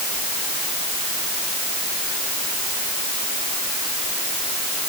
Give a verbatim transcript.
(no speech)